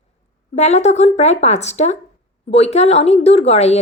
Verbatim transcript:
বেলা তখন প্রায় পাঁচটা। বৈকাল অনেক দূর গড়াইয়া